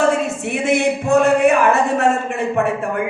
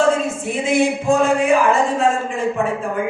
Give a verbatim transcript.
சீதையைப் போலவே அழகு நலன்களை படைத்தவள்